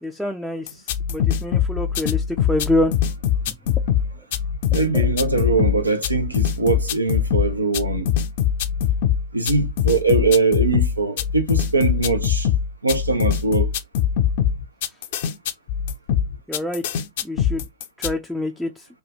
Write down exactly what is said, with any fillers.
They sound nice, but it's meaningful or realistic for everyone. Maybe not everyone, but I think it's what's aiming for everyone. Isn't for uh, aiming for people spend much much time at work. You're right. We should try to make it